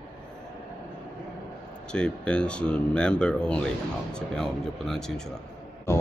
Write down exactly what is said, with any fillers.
这边是 member only， 好，这边我们就不能进去了。